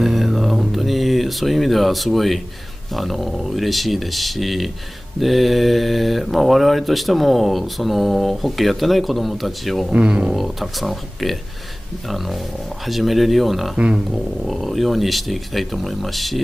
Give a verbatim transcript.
えー、本当にそういう意味ではすごいあの嬉しいですし、で、まあ、我々としてもそのホッケーやってない子どもたちを、うん、たくさんホッケーあの始めれるような、うん、こうようにしていきたいと思いますし、